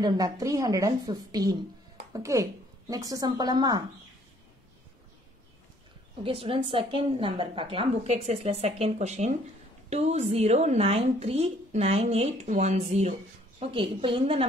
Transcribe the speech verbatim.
three hundred fifteen. Okay, next sum polama. Okay students, second number paakalam. Book exercise la second question two zero nine three nine eight one zero. Okay, ipo inda